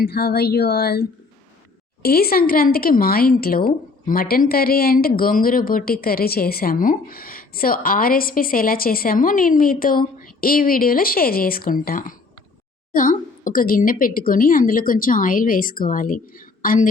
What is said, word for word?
How are you all? ఈ సంక్రాంతికి మా ఇంట్లో మటన్ కర్రీ అండ్ గోంగూర బోటి కర్రీ చేశాము. సో ఆ రెసిపీస్ ఎలా చేసామో నేను మీతో ఈ వీడియోలో షేర్ చేసుకుంటా. ఒక గిన్నె పెట్టుకొని అందులో కొంచెం ఆయిల్ వేసుకోవాలి. అందు